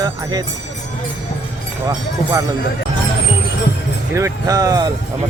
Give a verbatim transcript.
आहेत. वा, खूप आनंद. श्री विठ्ठल.